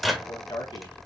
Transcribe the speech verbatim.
Darky